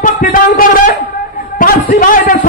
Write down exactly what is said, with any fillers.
দান করবে পার্সি ভাইদের